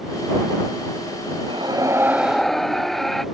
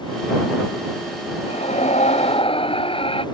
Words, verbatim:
(no speech)